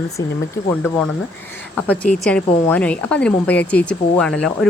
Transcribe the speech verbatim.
സിനിമയ്ക്ക് കൊണ്ടുപോകണമെന്ന്. അപ്പോൾ ചേച്ചിയാണ് പോകാനായി. അപ്പോൾ അതിന് മുമ്പ് ചേച്ചി പോവുകയാണല്ലോ. ഒരു